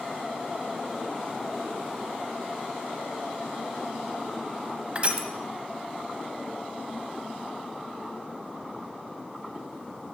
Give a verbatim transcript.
(no speech)